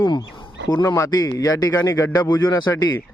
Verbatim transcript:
पूर्ण माती या ठिकाणी गड्डा बुजवण्यासाठी